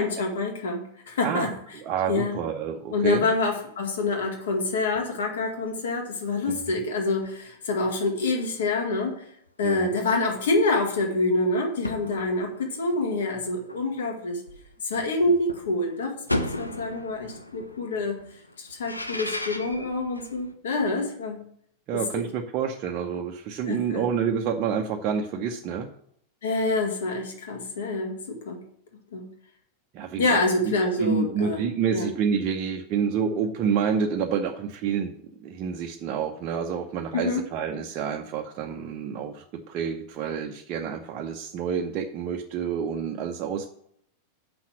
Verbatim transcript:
in Jamaika. Ah, ah, Ja. super, Und da okay. waren wir auf auf so 'ne Art Konzert, Raggae-Konzert, das war Mhm. lustig. Also, ist aber auch schon ewig her, ne? Äh, Ja. da waren auch Kinder auf der Bühne, ne? Die haben da einen abgezogen hier, also unglaublich. Es war irgendwie cool. Doch, das muss ich schon sagen, war echt 'ne coole total coole Stimmung auch und so. Ja, ja, es war Ja, kann ich lustig. mir vorstellen. Also, ist bestimmt 'n auch 'n Erlebnis, was man einfach gar nicht vergisst, ne? Ja, ja, das war echt krass. Ja, ja, super. Doch, doch. Ja, wie Ja, gesagt, also ich klar, bin so, äh musikmäßig ja. bin ich wirklich ich bin so open-minded und aber auch in vielen Hinsichten auch, ne? Also, auch mein Mhm. Reiseverhalten ist ja einfach dann auch geprägt, weil ich gerne einfach alles neu entdecken möchte und alles aus